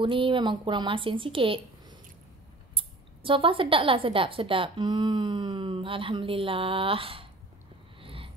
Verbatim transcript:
Ni memang kurang masin sikit. So far sedap lah, sedap, sedap. Hmm, Alhamdulillah.